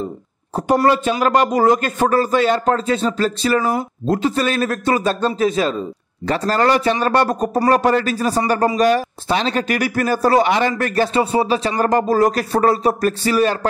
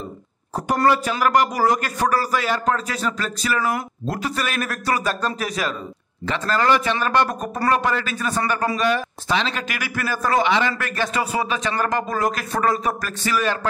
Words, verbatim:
కుప్పంలో చంద్రబాబు లోకేష్ ఫోటోలతో ఏర్పాటు చేసిన ఫ్లెక్సీలను గుర్తు తెలియని వ్యక్తులు దగ్ధం చేశారు. గత నెలలో చంద్రబాబు కుప్పంలో పర్యటించిన సందర్భంగా స్థానిక టీడీపీ నేతలు are and B guest house వద్ద చంద్రబాబు లోకేష్ ఫోటోలతో ఫ్లెక్సీలు ఏర్పాటు